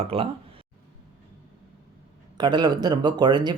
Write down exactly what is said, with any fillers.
பார்க்கலாம். கடலை வந்து ரொம்ப குழஞ்சி